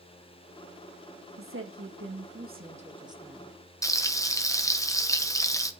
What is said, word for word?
He said he'd been through Santa just now.